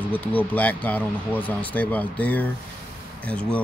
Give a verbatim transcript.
with the little black dot on the horizontal stabilizer there, as well